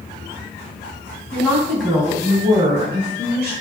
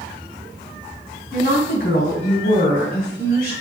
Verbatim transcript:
Long ago, you were a foolish